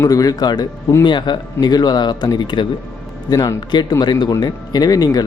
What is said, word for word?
நூறு விழுக்காடு உண்மையாக நிகழ்வதாகத்தான் இருக்கிறது. இதை நான் கேட்டு மறைந்து கொண்டேன். எனவே நீங்கள்